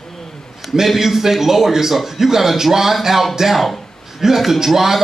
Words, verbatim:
Maybe you think lower yourself. You got to drive out doubt. You have to drive